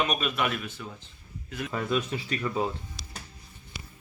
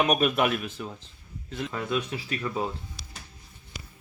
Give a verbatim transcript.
mogę dalej wysyłać. To jest ten sztichelboard.